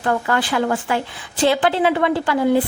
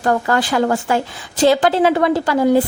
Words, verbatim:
అవకాశాలు వస్తాయి. చేపట్టినటువంటి పనుల్ని